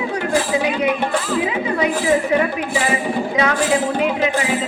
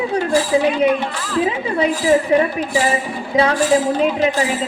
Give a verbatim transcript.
உருவ சிலையை திறந்து வைத்து சிறப்பித்த திராவிட முன்னேற்ற கழக